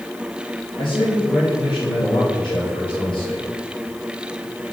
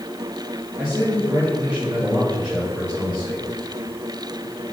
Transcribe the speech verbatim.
I said the recognition meant a lot to Jeff for his own sake.